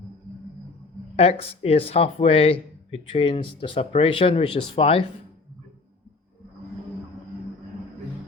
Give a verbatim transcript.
x is halfway between the separation, which is five,